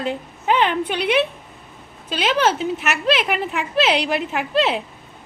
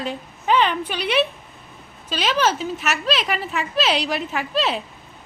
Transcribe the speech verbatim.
হ্যাঁ আমি চলে যাই, চলে যাবো, তুমি থাকবে এখানে, থাকবে এই বাড়ি থাকবে?